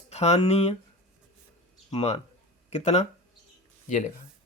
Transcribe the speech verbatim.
स्थानीय मान कितना ये लिखा है।